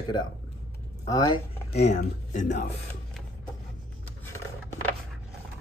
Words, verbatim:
Check it out. I am enough.